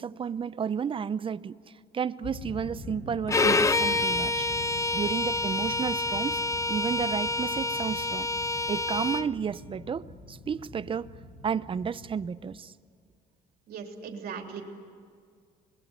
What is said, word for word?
disappointment, or even the anxiety can twist even the simple words into something harsh. During that emotional storms, even the right message sounds wrong. A calm mind hears better, speaks better, and understands better. Yes, exactly.